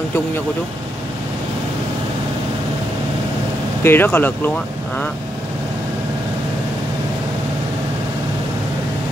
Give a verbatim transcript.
chung nha cô chú. Kỳ rất là lực luôn á. Đó.